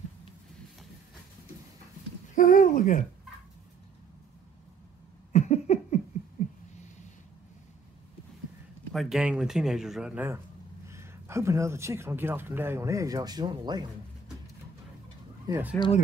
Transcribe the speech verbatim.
Oh, look at it. Like gangling teenagers right now. Hoping the other chicken will get off them daggone eggs, y'all. She's on the lay them. Yeah, see her, look at